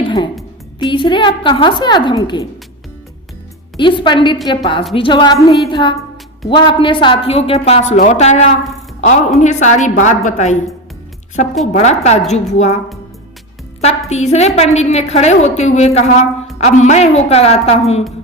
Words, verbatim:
हैं, तीसरे आप कहाँ से अधम के। इस पंडित के पास भी जवाब नहीं था। वह अपने साथियों के पास लौट आया और उन्हें सारी बात बताई। सबको बड़ा ताज्जुब हुआ। तब तीसरे पंडित ने खड़े होते हुए कहा, अब मैं होकर आता हूँ